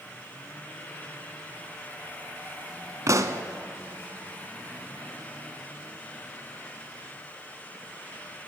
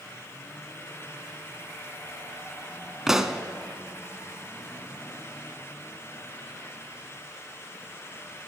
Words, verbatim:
(no speech)